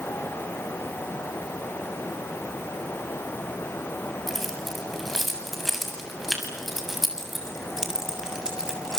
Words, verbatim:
(no speech)